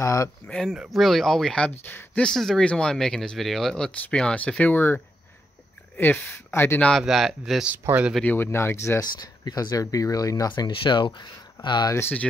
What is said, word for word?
Uh, and really all we have, this is the reason why I'm making this video. Let, let's be honest. If it were, if I did not have that, this part of the video would not exist because there would be really nothing to show. Uh, this is just